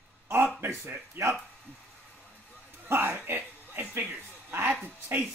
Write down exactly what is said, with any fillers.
Oh, makes it. Yep. I, it, it figures. I have to chase